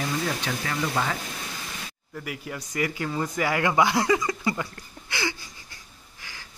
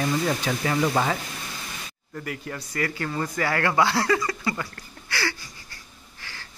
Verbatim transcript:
मंदिर। अब चलते हैं हम लोग बाहर। तो देखिए अब शेर के मुंह से आएगा बाहर